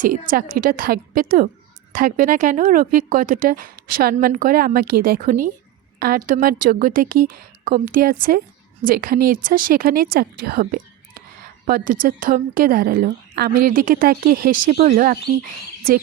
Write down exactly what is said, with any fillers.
আসছি, চাকরিটা থাকবে তো? থাকবে না কেন? রফিক কতটা সম্মান করে আমাকে দেখোনি? আর তোমার যোগ্যতা কি কমতি আছে? যেখানে ইচ্ছা সেখানেই চাকরি হবে। পদ্মজা থমকে দাঁড়ালো। আমিরের দিকে তাকিয়ে হেসে বলল, আপনি যে